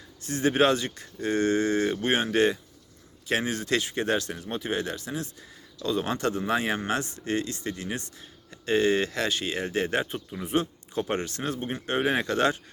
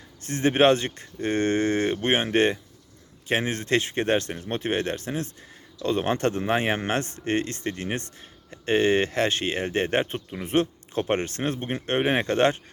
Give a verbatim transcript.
Siz de birazcık e, bu yönde kendinizi teşvik ederseniz, motive ederseniz o zaman tadından yenmez. E, istediğiniz e, her şeyi elde eder, tuttuğunuzu koparırsınız. Bugün öğlene kadar